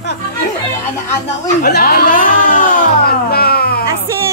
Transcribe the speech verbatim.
Anak-anak, wih. Anak-anak. Asin.